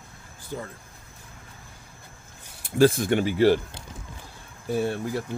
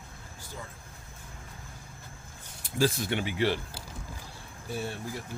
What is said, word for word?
started. This is going to be good. And we got the